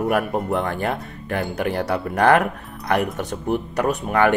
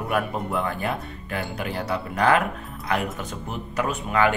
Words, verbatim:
saluran pembuangannya, dan ternyata benar air tersebut terus mengalir.